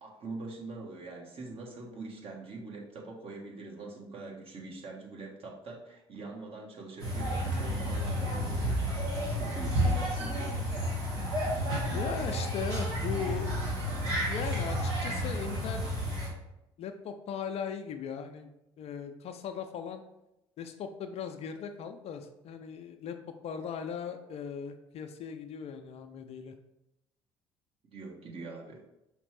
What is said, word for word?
aklımı başımdan alıyor. Yani siz nasıl bu işlemciyi bu laptopa koyabildiniz? Nasıl bu kadar güçlü bir işlemci bu laptopta yanmadan çalışabilir? Yani inanılmaz yani. Ya işte evet, bu yani açıkçası Intel laptopta hala iyi gibi ya. Hani e, kasada falan desktopta biraz geride kaldı da yani laptoplarda hala e, piyasaya gidiyor yani A M D ile. Gidiyor gidiyor abi.